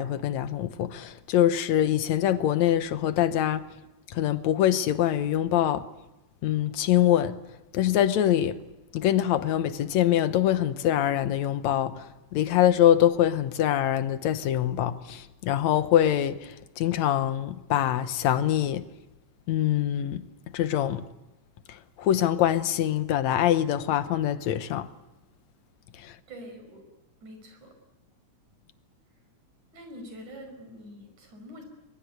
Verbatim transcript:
会更加丰富。就是以前在国内的时候，大家可能不会习惯于拥抱，嗯，亲吻，但是在这里，你跟你的好朋友每次见面都会很自然而然的拥抱，离开的时候都会很自然而然的再次拥抱，然后会经常把想你，嗯，这种互相关心、表达爱意的话放在嘴上。对，没错。那你觉得你从目